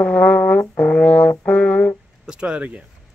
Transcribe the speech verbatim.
Let's try that again.